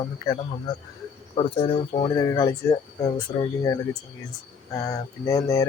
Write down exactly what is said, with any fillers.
ഒന്ന് കിടന്നൊന്ന് കുറച്ച് നേരം ഫോണിലൊക്കെ കളിച്ച് വിശ്രമിക്കും ഞാനൊക്കെ ചെയ്യും. പിന്നെ നേരെ